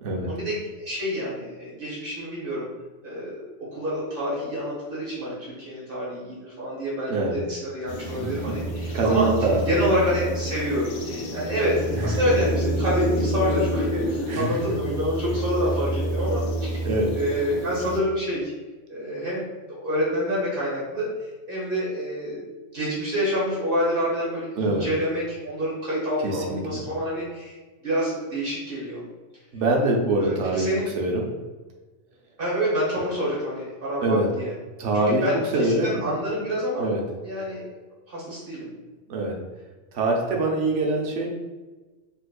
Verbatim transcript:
Ama bir Evet. de şey, yani, eee, geçmişimi biliyorum. Eee, okullarda tarihi iyi anlattıkları için, hani, Türkiye'nin tarihi iyidir falan diye belki onun Evet. etkisinde de gelmiş olabilirim, hani. Ama Kazanan taraf. genel olarak, hani, seviyorum. Yani, evet, aslında evet, yani, bizim kaybettiğimiz savaş da çok iyi anlatılmıyor. Ben onu çok sonradan fark ettim ama, Evet. eee, ben sanırım şey, eee, hem öğretmenden de kaynaklı hem de, eee, geçmişte yaşanmış olayları harbiden böyle Evet. incelemek, onların kayıt altına alınması Kesinlikle. falan, hani, biraz değişik geliyor. Ben de bu arada Eee, peki tarihi çok senin severim. Ha, evet, ben tam onu soracaktım, hani, aran var Evet. mı diye. Çünkü Tarihi ben çok eskiden severim. anlarım biraz ama, Evet. yani, hastası değilim. Evet. Tarihte bana iyi gelen şey